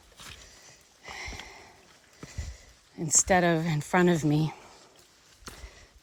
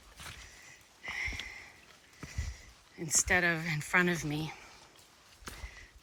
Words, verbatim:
instead of in front of me.